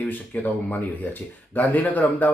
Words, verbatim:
એવી શક્યતાઓ માની રહ્યા છે. ગાંધીનગર, અમદાવાદ